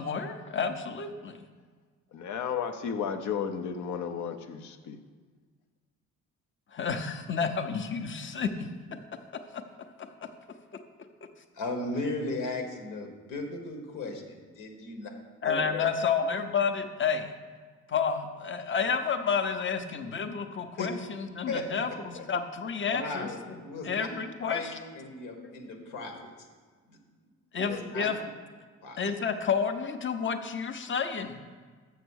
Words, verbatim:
Somewhere, absolutely. Now I see why Jordan didn't want to want you to speak. Now you see. I'm merely asking a biblical question. Did you not? And that's all. Everybody, hey, Paul, everybody's asking biblical questions, and the devil's got three answers to every question. In the, in the prophets. If if it's according to what you're saying.